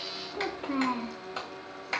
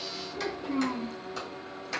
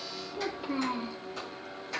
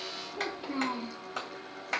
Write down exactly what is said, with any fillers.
Super.